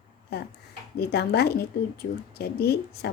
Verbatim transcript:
Ditambah ini tujuh, jadi